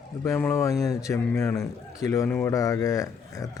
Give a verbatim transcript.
ഇതിപ്പോൾ നമ്മൾ വാങ്ങിയ ചെമ്മീനാണ്. കിലോന് ഇവിടെ ആകെ